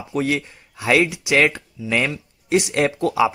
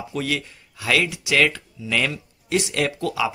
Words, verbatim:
आपको ये hide chat name इस ऐप को आप